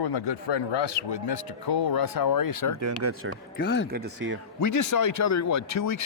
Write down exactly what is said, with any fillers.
With my good friend Russ with Mister Cool. Russ, how are you, sir? I'm doing good, sir. Good. Good to see you. We just saw each other, what, two weeks